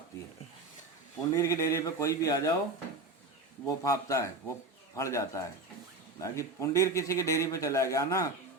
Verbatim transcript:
है। पुनीर के डेरे पे कोई भी आ जाओ वो फापता है, वो फट जाता है। बाकी पुंडीर किसी की डेयरी पे चला गया ना